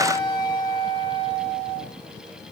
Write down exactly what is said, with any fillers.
(no speech)